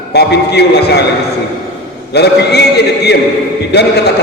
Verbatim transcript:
papin kiyo la siya lagi. Larapi ini dia diam, di dan kata